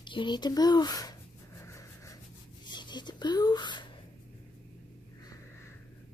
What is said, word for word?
You need to move. You need to move.